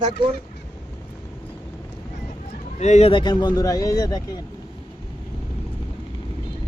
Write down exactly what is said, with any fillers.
থাকুন। এই যে দেখেন বন্ধুরা, এই যে দেখেন